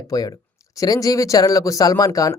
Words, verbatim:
పోయాడు. చిరంజీవి, చరణ్లకు సల్మాన్ ఖాన్